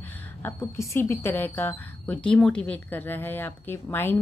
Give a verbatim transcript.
आपको किसी भी तरह का कोई डीमोटिवेट कर रहा है या आपके माइंड